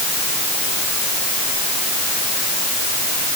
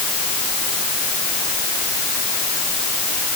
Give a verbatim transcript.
(no speech)